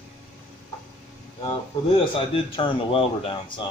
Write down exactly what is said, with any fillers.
Uh, for this, I did turn the welder down some.